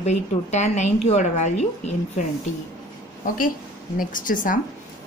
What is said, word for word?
by two tan ninety oda value infinity. Okay, next sum.